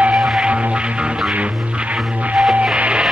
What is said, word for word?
(no speech)